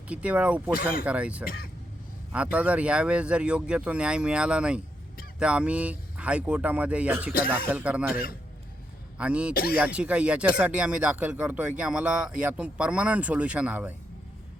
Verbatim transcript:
किती वेळा उपोषण करायचं. आता जर यावेळेस जर योग्य तो न्याय मिळाला नाही तर आम्ही हायकोर्टामध्ये याचिका दाखल करणार आहे. आणि ती याचिका याच्यासाठी आम्ही दाखल करतो आहे की आम्हाला यातून परमनंट सोल्युशन हवं आहे.